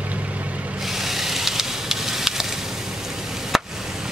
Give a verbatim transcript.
(no speech)